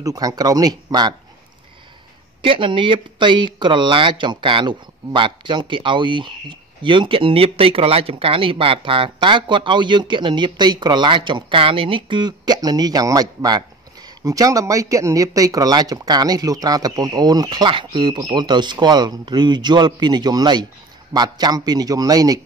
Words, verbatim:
ดูขังกรมนี่บาดเกณฑ์นี้ตีกระลาจำการหนุบาดจังเกเอายืงเกณฑ์นี้ตีกระลาจำการนี่บาดท่าตากดเอายืงเกณฑ์นี้ตีกระลาจำการนี่นี่คือเกณฑ์นี้อย่างไม่บาดจังทำไมเกณฑ์นี้ตีกระลาจำการนี่ลูตราแต่ปนโอนคลาคือปนโอนเตอร์สกอลหรือยัวปีนิยมในบาดจำปีนิยมในใน